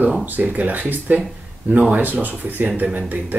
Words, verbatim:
si el que elegiste no es lo suficientemente intenso.